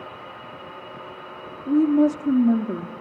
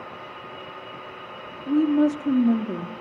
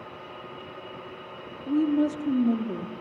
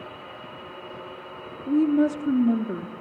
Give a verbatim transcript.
We must remember